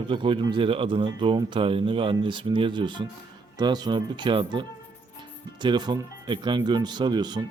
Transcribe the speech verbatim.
koyduğumuz yere adını, doğum tarihini ve anne ismini yazıyorsun. Daha sonra bu kağıdı telefon ekran görüntüsü alıyorsun.